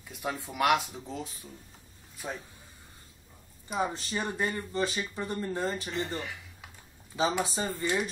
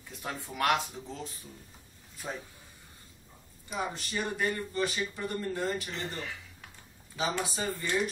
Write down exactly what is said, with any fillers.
Questão de fumaça, do gosto, isso aí. Cara, o cheiro dele eu achei que predominante ali do, da maçã verde.